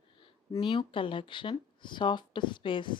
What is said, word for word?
New collection, Soft Space.